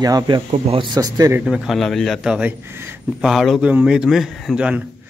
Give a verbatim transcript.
यहाँ पे आपको बहुत सस्ते रेट में खाना मिल जाता है भाई, पहाड़ों की उम्मीद में जान